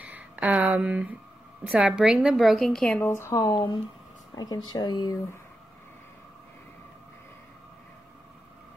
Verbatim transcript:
Um, so I bring the broken candles home. I can show you.